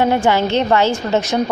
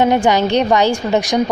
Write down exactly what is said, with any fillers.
करने जाएंगे vice production